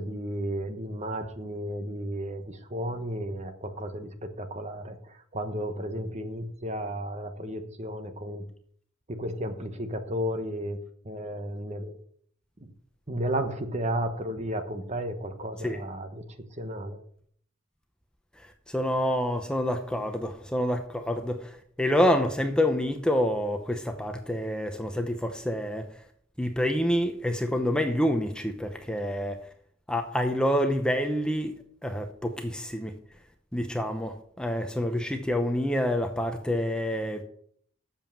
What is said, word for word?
di, di immagini e di, di suoni è qualcosa di spettacolare. Quando per esempio inizia la proiezione con di questi amplificatori eh, nel, nell'anfiteatro lì a Pompei è qualcosa sì. di eccezionale. Sono, sono d'accordo, sono d'accordo. E loro hanno sempre unito questa parte, sono stati forse i primi e secondo me gli unici, perché a, ai loro livelli eh, pochissimi, diciamo, eh, sono riusciti a unire la parte